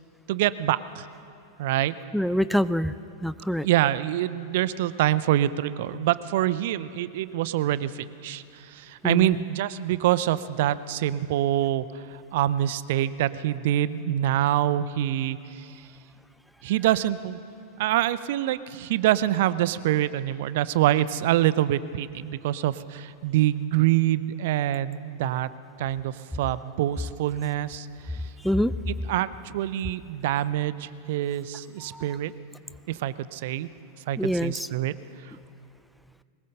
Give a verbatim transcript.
to get back, right? Right, recover. Yeah, correct. Yeah, it, there's still time for you to recover. But for him, it, it was already finished. I mean, just because of that simple uh, mistake that he did, now he he doesn't. I I feel like he doesn't have the spirit anymore. That's why it's a little bit pity because of the greed and that kind of uh, boastfulness. Mm-hmm. It actually damaged his spirit, if I could say, if I could say Yes. spirit.